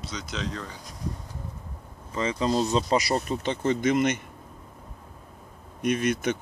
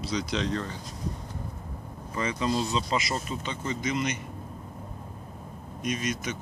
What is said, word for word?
затягивает. Поэтому запашок тут такой дымный и вид такой.